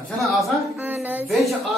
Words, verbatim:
Sana Hasan? Beş